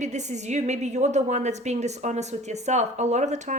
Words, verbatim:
Maybe this is you. Maybe you're the one that's being dishonest with yourself. A lot of the time